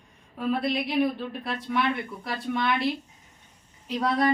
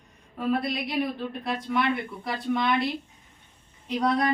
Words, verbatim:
ಮೊದಲಿಗೆ ನೀವು ದುಡ್ಡು ಖರ್ಚು ಮಾಡಬೇಕು. ಖರ್ಚು ಮಾಡಿ ಇವಾಗ